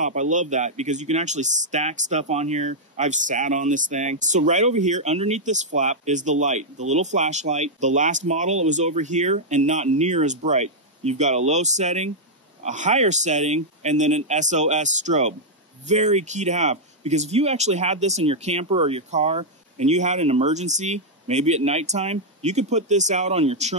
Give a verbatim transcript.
I love that because you can actually stack stuff on here. I've sat on this thing. So right over here, underneath this flap is the light, the little flashlight. The last model, it was over here and not near as bright. You've got a low setting, a higher setting, and then an S O S strobe. Very key to have, because if you actually had this in your camper or your car and you had an emergency, maybe at nighttime, you could put this out on your trunk